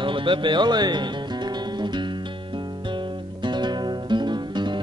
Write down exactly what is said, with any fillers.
Ole Pepe, ole!